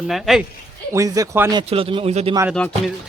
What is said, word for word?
এই উনি যে খোয়া নিয়েছিল তুমি উনি যদি মারে তোমাকে তুমি